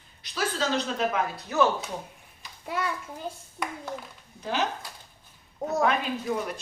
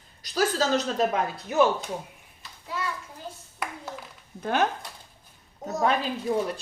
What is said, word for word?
Что сюда нужно добавить? Елку. Да, красиво. Да? Добавим елочку.